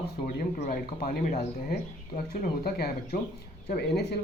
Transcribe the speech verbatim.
sodium chloride को पानी में डालते हैं तो एक्चुअली होता क्या है बच्चों, जब एन ए सी एल